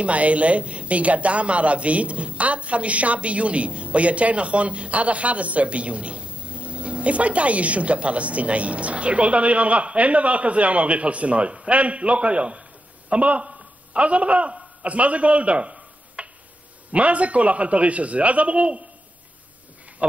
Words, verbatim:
האלה מגדה המערבית עד חמישה ביוני, או יותר נכון עד אחד עשר ביוני. איפה הייתה הישות הפלסטינאית? שגולדה מאיר אמרה, אין דבר כזה עם ערבי פלסטיני. אין, לא קיים. אמרה, אז אמרה. אז מה זה גולדה? מה זה כל החלטריש הזה? אז אמרו.